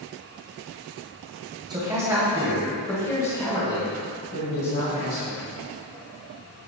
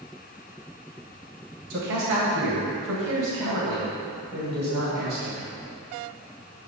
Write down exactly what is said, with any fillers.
So cats have fear, but fear is cowardly. It is not passionate.